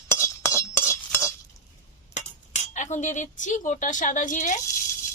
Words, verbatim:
এখন দিয়ে দিচ্ছি গোটা সাদা জিরে,